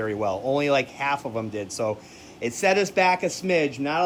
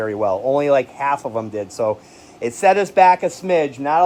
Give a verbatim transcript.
very well. Only like half of them did. So it set us back a smidge. Not